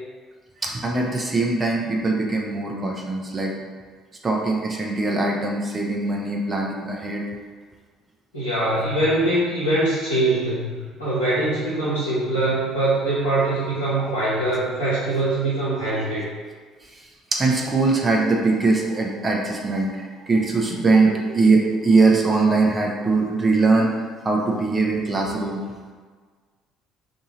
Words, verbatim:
And at the same time, people became more cautious, like stocking essential items, saving money, planning ahead. Yeah, even big events changed. Uh, weddings become simpler, birthday parties become quieter, festivals become handmade. And schools had the biggest ad- adjustment. Kids who spent ye- years online had to relearn how to behave in classroom.